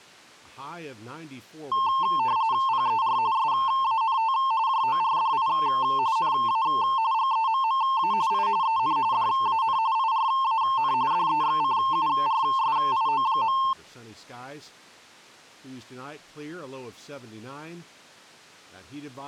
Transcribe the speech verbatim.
A high of ninety-four with a heat index as high as one oh five. Tonight, partly cloudy, our low seventy-four. Tuesday, a heat advisory in effect. Our high ninety-nine with a heat index as high as one twelve. Under sunny skies. Tuesday night, clear, a low of seventy-nine. That heat advisory